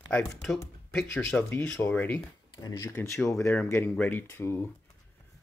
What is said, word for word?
I've took pictures of these already, and as you can see over there, I'm getting ready to